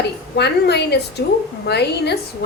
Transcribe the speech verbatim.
one minus two minus one.